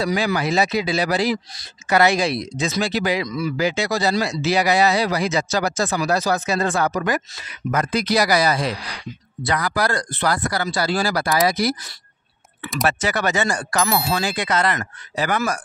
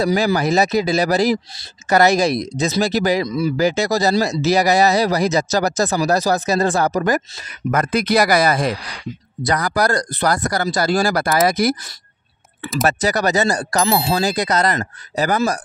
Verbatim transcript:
में महिला की डिलीवरी कराई गई, जिसमें कि बे, बेटे को जन्म दिया गया है। वहीं जच्चा बच्चा समुदाय स्वास्थ्य केंद्र शाहपुर में भर्ती किया गया है, जहां पर स्वास्थ्य कर्मचारियों ने बताया कि बच्चे का वजन कम होने के कारण एवं